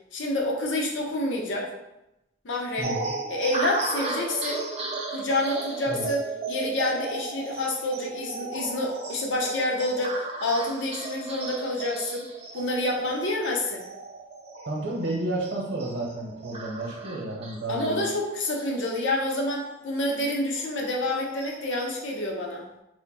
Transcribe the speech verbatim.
Şimdi o kıza hiç dokunmayacak. Mahrem. E, evlat seveceksin. Kucağına oturacaksın. Yeri geldi eşinin hasta olacak. İzni, izni işte başka yerde olacak. Altını değiştirmek zorunda kalacaksın. Bunları yapmam diyemezsin. Tamam, belli yaştan sonra zaten problem başlıyor ya. Yani ama o da çok sakıncalı. Yani o zaman bunları derin düşünme, devam et demek de yanlış geliyor bana.